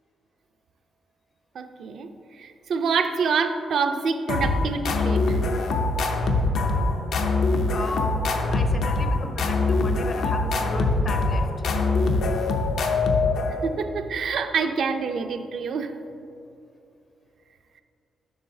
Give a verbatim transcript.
Okay. So, what's your toxic productivity trait? Um, I suddenly become productive only when I have a zero time left. I can relate it to you.